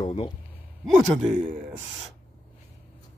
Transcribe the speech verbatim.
のむーちゃんです。